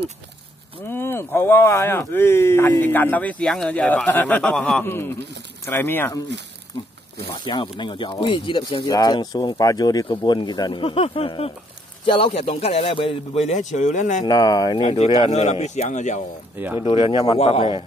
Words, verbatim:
อืมเขาว่าอะไรอ่ะกันกันเราไปเสียงเลยเดี๋ยวมาต้องมาฮะใครมีอ่ะsiang pun tengok dia awak. Wih, tidak siang tidak. Langsung pajo di kebun kita ni. Jalau kayak tongkat ada boleh boleh cium ni. Nah, ini durian ni. Ini duriannya mantap ni.